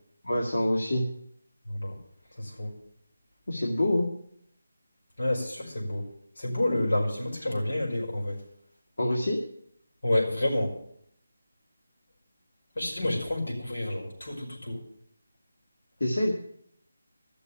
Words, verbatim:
Ouais, ça aussi. Voilà, ça se voit. Oh, c'est beau, Ouais, c'est sûr que c'est beau. C'est beau le- la Russie. Moi, tu sais que j'aimerais bien y aller en vrai. hein. En Russie? Ouais, vraiment. Moi, je te dis, moi j'ai trop envie de découvrir genre tout, tout, tout, tout. T'essayes?